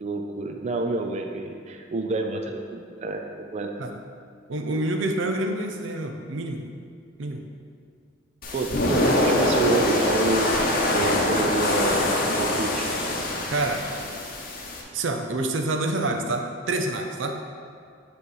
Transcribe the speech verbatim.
Que loucura. Não, meu, é, é, o lugar é bacana. É completo. Ah, o, o mínimo que eu espero é o Grêmio ganhar esse daí, meu. Mínimo. Mínimo. Pô, tu não acha que vai ser o Cara, assim, ó, eu vou te tentar dois cenários, tá? Três cenários, tá?